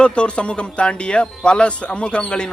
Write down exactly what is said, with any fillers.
Thor சமூகம் தாண்டிய பல சமூகங்களின்